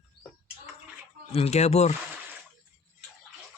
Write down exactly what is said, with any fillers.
Gabor.